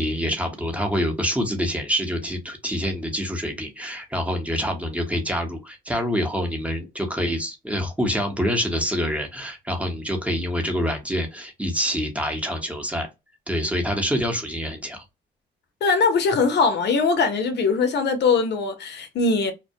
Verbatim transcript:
也差不多，它会有个数字的显示，就体体现你的技术水平，然后你觉得差不多，你就可以加入。加入以后，你们就可以呃互相不认识的四个人，然后你们就可以因为这个软件一起打一场球赛。对，所以它的社交属性也很强。对，那不是很好吗？因为我感觉，就比如说像在多伦多，你